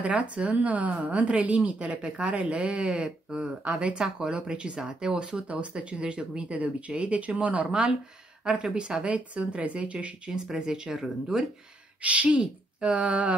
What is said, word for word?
Intrați în, între limitele pe care le uh, aveți acolo precizate, o sută - o sută cincizeci de cuvinte de obicei, deci în mod normal ar trebui să aveți între zece și cincisprezece rânduri și uh,